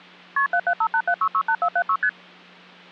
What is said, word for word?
(no speech)